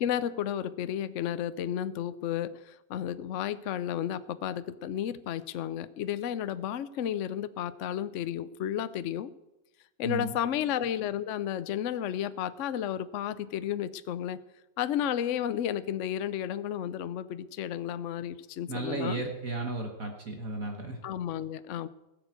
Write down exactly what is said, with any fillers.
கிணறு கூட ஒரு பெரிய கிணறு, தென்னந்தோப்பு, அதுக்கு வாய்க்கால்ல வந்து அப்பப்ப அதுக்கு த நீர் பாய்ச்சுவாங்க. இதெல்லாம் என்னோட பால்கனியிலருந்து பார்த்தாலும் தெரியும். ஃபுல்லா தெரியும். என்னோட ம். சமையல் அறையிலருந்து அந்த ஜன்னல் வழியா பார்த்தா, அதில ஒரு பாதி தெரியும்னு வச்சுக்கோங்களேன். அதனாலேயே வந்து எனக்கு இந்த இரண்டு இடங்களும் வந்து ரொம்ப பிடிச்ச இடங்களா மாறிடுச்சுன்னு நல்ல சொல்லலாம். இயற்கையான ஒரு காட்சி அதனால. ஆமாங்க. ஆம்.